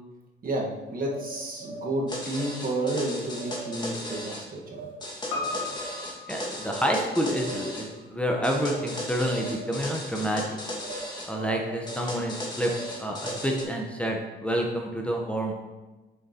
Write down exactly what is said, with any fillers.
Yeah, let's go deeper into the teenage disaster, John. Yeah, the high school is, is where everything suddenly become you know dramatic. Uh, like this, someone is flipped uh, a switch and said, "Welcome to the home."